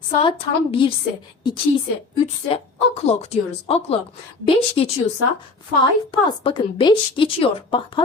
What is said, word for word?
Saat tam bir ise, iki ise, üç ise o'clock diyoruz. O'clock. beş geçiyorsa five past. Bakın beş geçiyor.